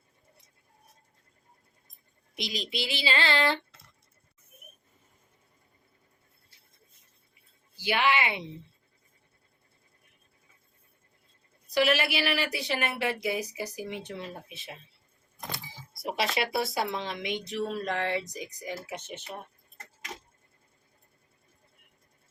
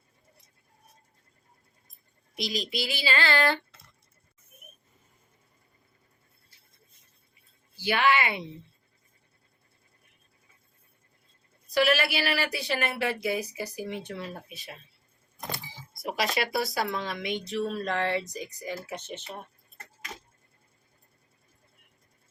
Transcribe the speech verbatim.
Pili-pili na. Yarn. So, lalagyan lang natin siya ng dot, guys, kasi medyo malaki siya. So, kasya to sa mga medium, large, X L, kasya siya.